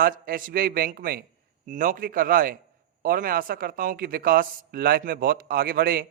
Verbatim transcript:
आज S B I bank में नौकरी कर रहा है और मैं आशा करता हूं कि विकास लाइफ में बहुत आगे बढ़े।